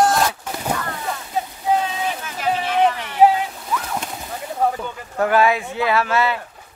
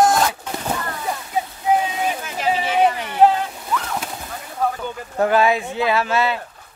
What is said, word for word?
तो गाइस ये हम है